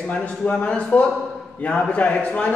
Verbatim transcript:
minus two Y minus four, यहाँ बचा x minus